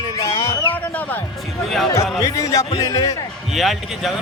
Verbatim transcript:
meeting చెప్పలేదు ఇవాళకి జగన్